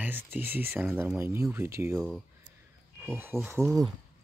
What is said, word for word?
Guys, this is another my new video. Ho ho ho.